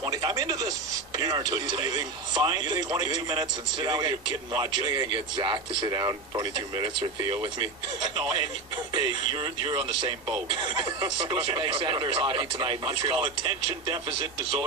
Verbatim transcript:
I'm into this parenthood today. You think, Find you the think, twenty-two think, minutes and sit down with your kid and watch it. You think I can get Zach to sit down twenty-two minutes or Theo with me? No, and hey, you're you're on the same boat. Scotiabank Senators hockey tonight. Montreal. It's called attention deficit disorder.